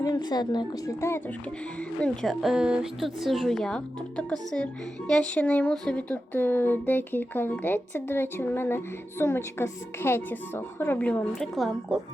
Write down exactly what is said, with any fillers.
Він все одно якось літає трошки. Ну нічого, е, тут сижу я, тобто касир. Я ще найму собі тут е, декілька людей. Це, до речі, в мене сумочка з Кетісо. Роблю вам рекламку.